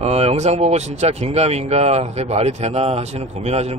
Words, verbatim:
어, 영상 보고 진짜 긴가민가 그게 말이 되나 하시는 고민하시는